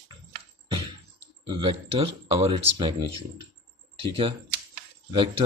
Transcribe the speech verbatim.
Vector और its magnitude. ठीक है, वेक्टर